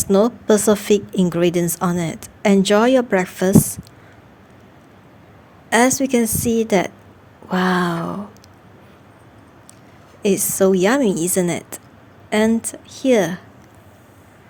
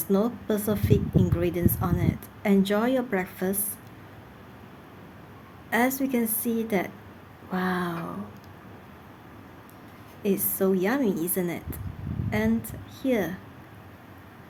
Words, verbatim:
no specific ingredients on it. Enjoy your breakfast. As we can see that, wow, it's so yummy, isn't it? And here